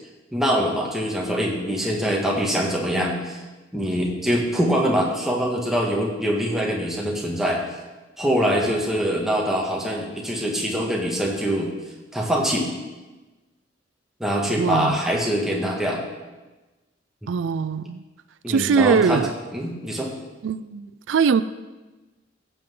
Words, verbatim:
闹了嘛，就是想说，哎，你现在到底想怎么样？你就曝光了嘛，双方都知道有有另外一个女生的存在。后来就是闹到好像就是其中一个女生就她放弃，然后去把嗯，孩子给拿掉。哦，就嗯，然后她是，嗯，你说。嗯，他有。